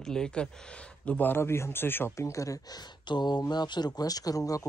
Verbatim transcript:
लेकर दोबारा भी हमसे शॉपिंग करें। तो मैं आपसे रिक्वेस्ट करूंगा